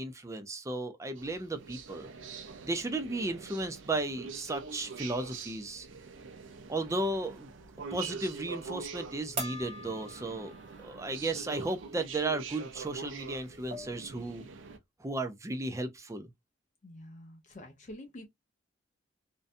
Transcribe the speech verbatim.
influence. So I blame the people. They shouldn't be influenced by such philosophies. Although positive reinforcement is needed, though. So uh, I guess I hope that there are good social media influencers who who are really helpful. Yeah. So actually, people